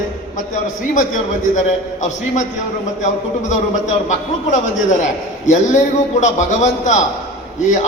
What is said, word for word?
ಮತ್ತು ಅವರ ಶ್ರೀಮತಿಯವರು ಬಂದಿದ್ದಾರೆ, ಅವ್ರ ಶ್ರೀಮತಿಯವರು ಮತ್ತು ಅವ್ರ ಕುಟುಂಬದವರು ಮತ್ತು ಅವ್ರ ಮಕ್ಕಳು ಕೂಡ ಬಂದಿದ್ದಾರೆ. ಎಲ್ಲರಿಗೂ ಕೂಡ ಭಗವಂತ ಈ